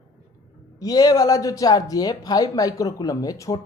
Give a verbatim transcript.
ये वाला जो चार्ज है फाइव माइक्रोकूलम में, छोटा